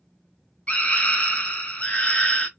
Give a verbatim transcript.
(no speech)